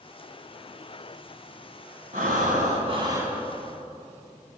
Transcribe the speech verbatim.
(no speech)